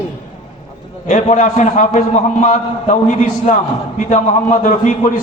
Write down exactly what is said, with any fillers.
এরপরে আসেন হাফেজ মোহাম্মদ তাওহিদ ইসলাম, পিতা মোহাম্মদ রফিকুল